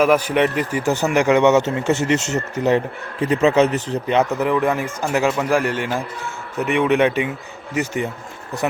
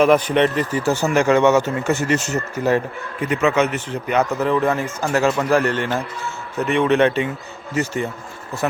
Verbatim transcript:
अशी लाईट दिसते तर संध्याकाळी बघा तुम्ही कशी दिसू शकते लाईट, किती प्रकाश दिसू शकते. आता तर एवढी आणि संध्याकाळ पण झालेली नाही तरी एवढी लाईटिंग दिसते.